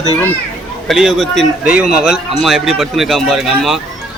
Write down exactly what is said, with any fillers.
தெய்வம் கலியுகத்தின் தெய்வம் அவள் அம்மா எப்படி படுத்துன்னு இருக்காம பாருங்க. அம்மா